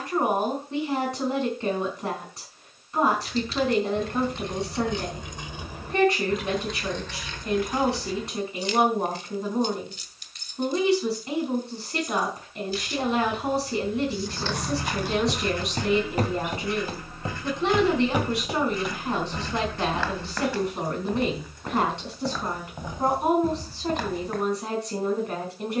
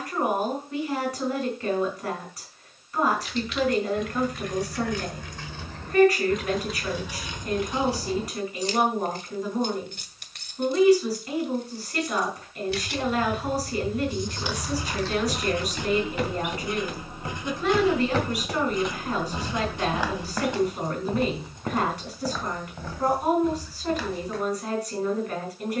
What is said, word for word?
After all, we had to let it go at that. But we put in an uncomfortable Sunday. Gertrude went to church, and Halsey took a long walk in the morning. Louise was able to sit up, and she allowed Halsey and Liddy to assist her downstairs late in the afternoon. The plan of the upper story of the house was like that of the second floor in the wing, packed as described, were almost certainly the ones I had seen on the bed in